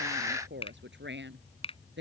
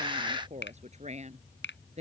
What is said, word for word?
before us, which ran.